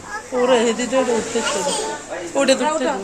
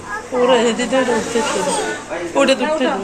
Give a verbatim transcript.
ওরা দিদি ওটা উঠতে ওটা উঠতে